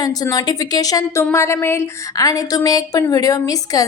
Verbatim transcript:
notification तुम्हाला मिळेल आणि तुम्ही एक पण व्हिडिओ मिस कर